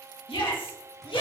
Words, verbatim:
Yes!